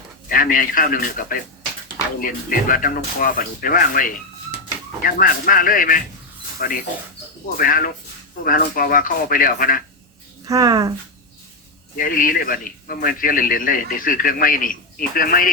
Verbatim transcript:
แต่แม่ข้าวหนึ่งก็ไปไปเรียนเรียนวัดตั้งหลวงพ่อปฏิไปว่างไว้ยากมากมากเลยไหมวันนี้พูดไปหาหลวงพูดไปหาหลวงพ่อว่าเขาเอาไปแล้วเขานะค่ะยายดีเลยบัดนี้ก็เหมือนเสียเหรียญเลยได้ซื้อเครื่องไม้นี่นี่เครื่องไม้